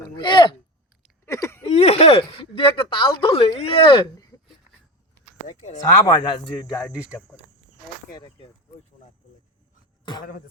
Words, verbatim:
ইয়ে ইয়ে দিয়ে একটা তাল তোলে ইয়ে সাবা ডিস্টার্ব করে একে একে ওই শোনা তোলে